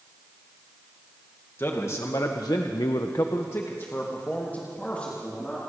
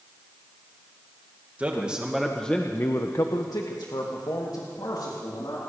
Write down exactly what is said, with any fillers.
Suddenly, somebody presented me with a couple of tickets for a performance of Parsifal, and I